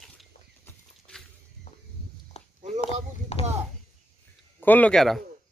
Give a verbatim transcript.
खोल लो बाबू जूता, खोल लो क्या रहा।